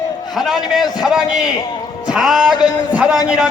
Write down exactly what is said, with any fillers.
하나님의 사랑이 작은 사랑이라